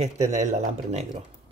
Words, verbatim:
Este es el alambre negro.